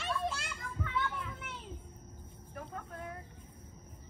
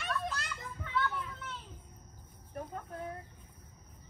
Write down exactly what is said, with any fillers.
Don't pop it.